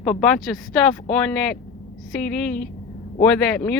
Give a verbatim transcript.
a bunch of stuff on that C D or that music.